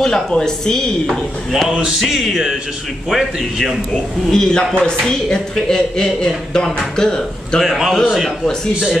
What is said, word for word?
La poésie. Moi aussi, je suis poète et j'aime beaucoup. Et la poésie est, très, est, est, est dans ma cœur. Dans ouais, ma moi cœur, aussi. La poésie